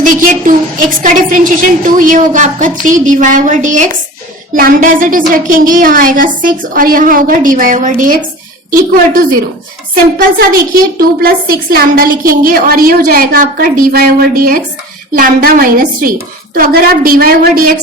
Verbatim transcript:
देखिए to x का differentiation to, ये होगा आपका three D Y over D x, lambda as it is रखेंगे, यहाँ आएगा सिक्स और यहाँ होगा D Y over D x equal to zero. Simple सा देखिए टू प्लस सिक्स लैम्डा लिखेंगे और ये हो जाएगा आपका D Y over D x lambda minus three. तो अगर आप D Y over D x